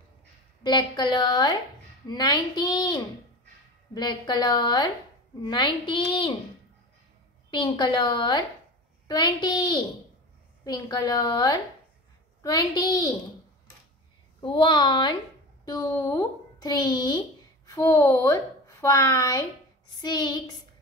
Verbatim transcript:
Black color nineteen. Black color nineteen. Pink color twenty. Pink color twenty. One, two, three, four, five, six,